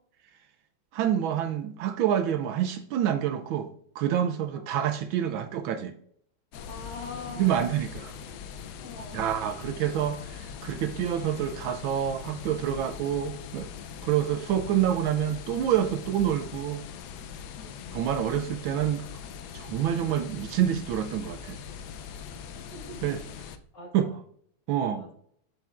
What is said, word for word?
한 뭐 한 학교 가기에 뭐 한 십 분 남겨놓고 그 다음서부터 다 같이 뛰는 거 학교까지. 뛰면 안 되니까. 야, 그렇게 해서 그렇게 뛰어서들 가서 학교 들어가고 그러고서 수업 끝나고 나면 또 모여서 또 놀고 정말 어렸을 때는 정말 정말 미친 듯이 놀았던 것 같아요. 네. 어, 맞아.